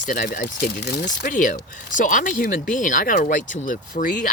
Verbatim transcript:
that I've, I've stated in this video. So I'm a human being. I got a right to live free.